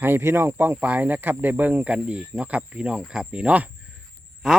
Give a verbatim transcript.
ให้พี่น้องป้องปายนะครับได้เบิ่งกันอีกเนาะครับพี่น้องครับนี่เนาะเอา